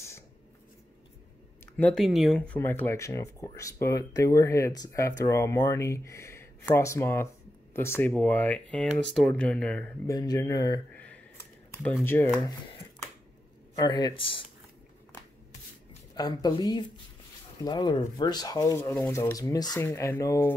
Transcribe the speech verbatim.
Nothing new for my collection, of course, but they were hits after all. Marnie, Frostmoth, the Sableye, and the Storjourner, Benjourner, Bonjour are hits. I believe a lot of the reverse holos are the ones I was missing. I know